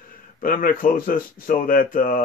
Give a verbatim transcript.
But I'm going to close this so that... Uh,